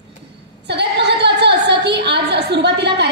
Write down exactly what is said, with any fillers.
सगळ्यात महत्वाचं असं की आज सुरुवातीला